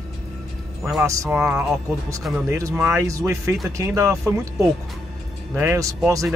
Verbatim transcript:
com relação ao acordo com os caminhoneiros, mas o efeito aqui ainda foi muito pouco, né? Os postos ainda